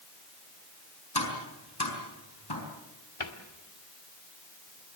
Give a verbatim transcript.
(no speech)